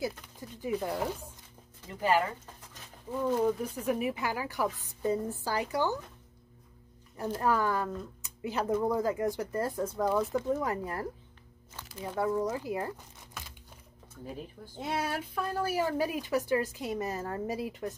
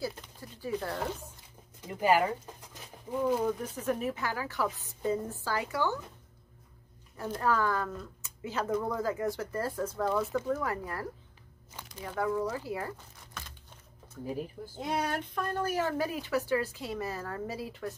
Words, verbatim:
get to do those. New pattern. Ooh, this is a new pattern called Spin Cycle. And um, we have the ruler that goes with this, as well as the blue onion. We have that ruler here. Midi twister. And finally our midi twisters came in. Our midi twisters.